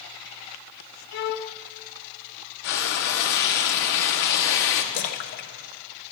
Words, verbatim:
(no speech)